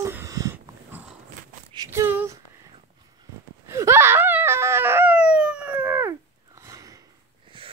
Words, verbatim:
Stoel. Ah!